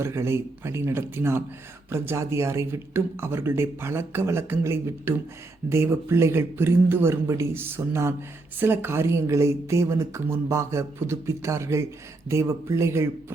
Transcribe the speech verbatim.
அவர்களை வழி நடத்தினார். பிரஜாதியாரை விட்டும் அவர்களுடைய பழக்க வழக்கங்களை விட்டும் தேவ பிள்ளைகள் பிரிந்து வரும்படி சொன்னான். சில காரியங்களை தேவனுக்கு முன்பாக புதுப்பித்தார்கள். தேவ பிள்ளைகள்